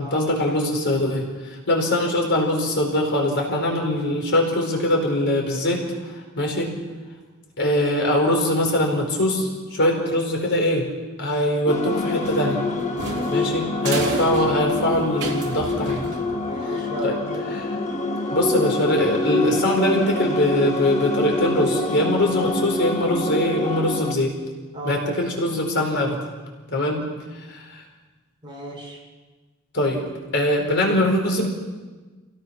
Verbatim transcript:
انت قصدك على الرز الصيادية. لا بس انا مش قصدي على الرز الصيادية خالص، ده احنا هنعمل شوية رز كده بال- بالزيت. ماشي. آه، او رز مثلا مدسوس، شوية رز كده ايه هيودوك في حتة تانية. ماشي. هيرفعوا هيرفعوا الضغط عندك. طيب بص يا باشا، ال- السمك ده بيتاكل ب- ب- بطريقتين رز، يا اما رز مدسوس يا اما رز ايه يا اما رز بزيت. ما اه يتاكلش رز بسمنة ابدا. تمام. ماشي. طيب آه بنعمل الرز